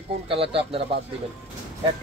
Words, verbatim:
কোন কালারটা আপনারা বাদ দিবেন।